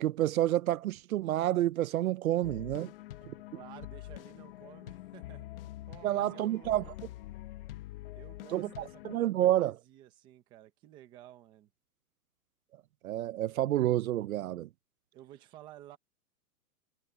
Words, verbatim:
que o pessoal já está acostumado e o pessoal não come, né? Claro, deixa ali, não come. Vai lá, toma o café. Toma o café e vai embora. Assim, cara, que legal, mano. É, é fabuloso o lugar, velho. Eu vou te falar lá.